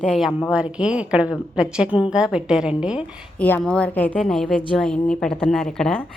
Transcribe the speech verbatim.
ఈ అమ్మవారికి ఇక్కడ ప్రత్యేకంగా పెట్టారండి. ఈ అమ్మవారికి అయితే నైవేద్యం అవన్నీ పెడుతున్నారు ఇక్కడ.